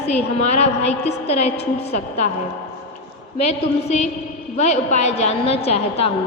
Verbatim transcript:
से हमारा भाई किस तरह छूट सकता है। मैं तुमसे वह उपाय जानना चाहता हूँ।